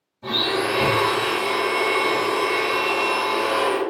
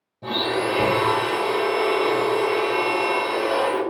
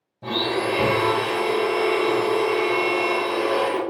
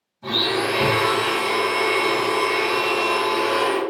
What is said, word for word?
(no speech)